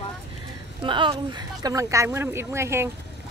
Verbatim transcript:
มาออกกำลังกายเมื่อทำอิฐเมื่อแห้ง